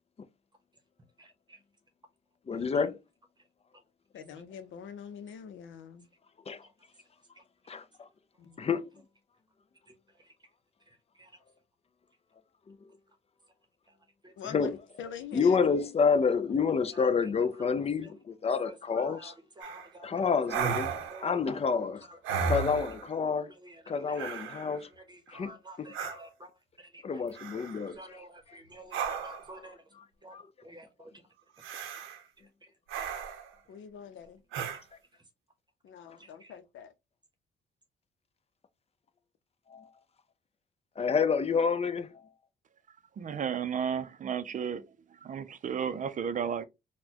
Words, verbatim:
What'd you say? They don't get boring on me now, y'all. What was you want to start a you want to start a GoFundMe without a cause? Cause, nigga. I'm the cause. Cause I want a car. Cause I want a house. I'm gonna watch the Boondocks. Where you going, Daddy? No, don't touch that. Hey, Halo, you home, nigga? Hell nah, not yet. I'm still, I still got like